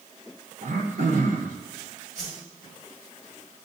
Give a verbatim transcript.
(no speech)